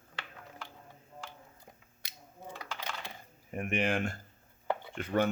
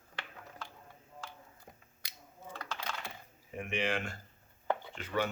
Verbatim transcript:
and then just run